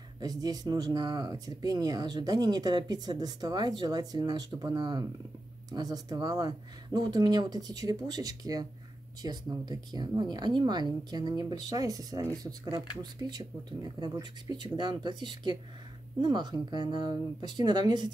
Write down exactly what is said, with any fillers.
Здесь нужно терпение, ожидание, не торопиться доставать. Желательно, чтобы она застывала. Ну, вот у меня вот эти черепушечки, честно, вот такие. Ну, они, они маленькие, она небольшая. Если сравнить вот с коробком спичек, вот у меня коробочек спичек, да, он практически, ну, махонькая, она почти наравне с этим